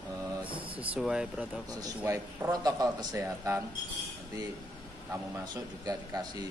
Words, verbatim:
uh, sesuai protokol sesuai kesehatan. protokol kesehatan. Nanti kamu masuk juga dikasih